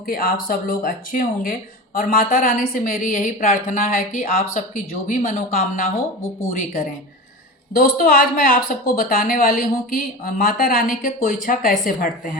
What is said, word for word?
कि आप सब लोग अच्छे होंगे और माता रानी से मेरी यही प्रार्थना है कि आप सबकी जो भी मनोकामना हो वो पूरी करें। दोस्तों, आज मैं आप सबको बताने वाली हूँ कि माता रानी के कोइछा कैसे भरते हैं।